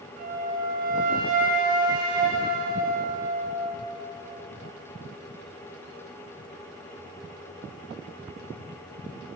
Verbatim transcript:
(no speech)